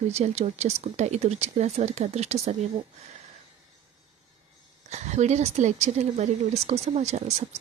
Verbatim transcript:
విజయాలు చోటు చేసుకుంటాయి. ఇది వృశ్చిక రాశి వారికి అదృష్ట సమయము. వీడియో నచ్చితే లైక్ చేయండి. మరిన్ని వీడియోస్ కోసం మా ఛానల్ సబ్స్క్రైబ్